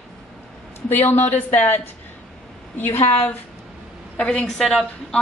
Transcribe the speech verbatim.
But you'll notice that you have everything set up on